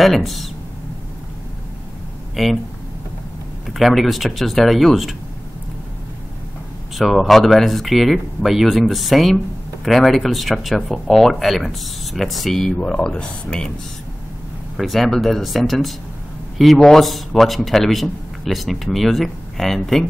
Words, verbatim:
silence in the grammatical structures that are used. So how the balance is created? By using the same grammatical structure for all elements. Let's see what all this means. For example, there's a sentence: he was watching television, listening to music, and think